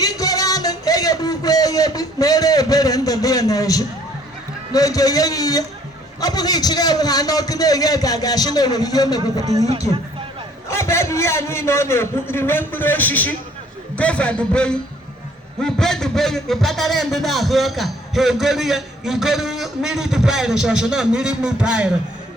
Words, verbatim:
Ikorana ege buku ege bi mere bere ndo de na eje. No je ye ye. Abu ki chira wo ha na okine ege gaga shi no wori ye megogodo ike. Oba bi ya ni no na ebu ri we nkuru oshishi. Go for the boy. We break the boy, a pattern and the Nahoka. He go here, he go to Miri to Pirate, or should not Miri me Pirate.